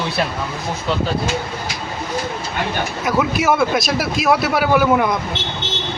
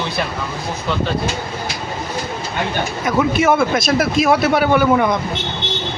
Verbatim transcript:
হইছে না, আমি পোস্ট করতেছি। এখন কি হবে, পেশেন্টের কি হতে পারে বলে মনে হয় আপনার?